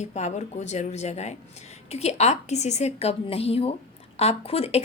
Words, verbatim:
Power को ज़रूर जगाएं, क्योंकि आप किसी से कम नहीं हो। आप खुद एक